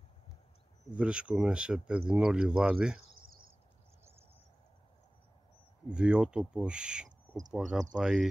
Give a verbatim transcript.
Βρίσκομαι σε παιδινό λιβάδι, βιότοπος όπου αγαπάει